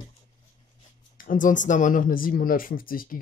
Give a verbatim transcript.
Ansonsten haben wir noch eine siebenhundertfünfzig